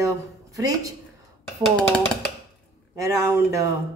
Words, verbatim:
the fridge for around uh,